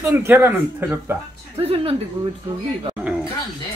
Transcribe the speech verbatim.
어떤 계란은 터졌다. 터졌는데 그 거기가. 그런데